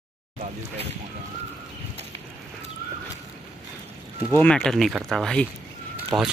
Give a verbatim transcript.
वो मैटर नहीं करता भाई, पहुँच